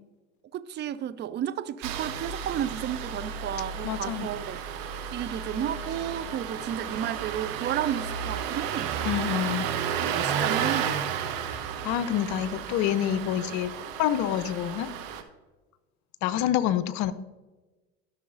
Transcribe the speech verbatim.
그치. 그래도 더 언제까지 길거리 폐사값만 주워 먹고 다닐 거야. 너 맞아. 가서 일도 좀 하고, 그리고 진짜 네 말대로 보람이 있을 것 같긴 해. 음. 진짜는. 아, 근데 나 이거 또 얘네 이거 이제 폭발함 들어가지고 어? 나가 산다고 하면 어떡하나?